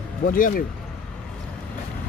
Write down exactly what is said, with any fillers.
Bom dia, amigo.